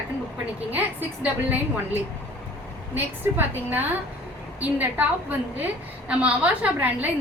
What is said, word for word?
Book பண்ணிக்கிங்க. Six double nine only. Next பார்த்தீங்கன்னா இந்த டாப் வந்து நம்ம அவாஷா பிராண்டில்